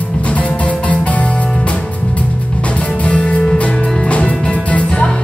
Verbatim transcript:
(no speech)